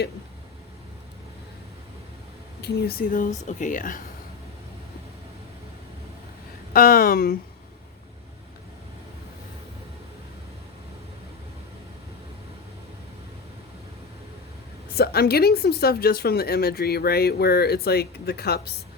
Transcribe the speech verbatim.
Can you see those? Okay, yeah. Um, so I'm getting some stuff just from the imagery, right? Where it's like the cups.